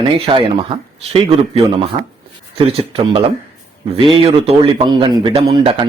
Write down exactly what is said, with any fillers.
கணேசாய நமஹ. ஸ்ரீ குருப்பியோ நமஹ. திருச்சிற்றம்பலம். வேயுறு தோழி பங்கன் விடமுண்ட